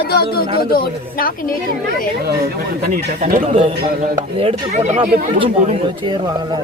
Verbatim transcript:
எடுத்து போட்டோம்னா அப்படியே புடிச்சு போடுங்க சேருவாங்கல்ல.